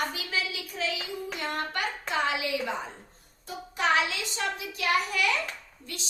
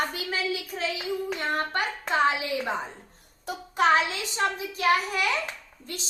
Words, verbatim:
अभी मैं लिख रही हूँ यहाँ पर काले बाल। तो काले शब्द क्या है? विशेषण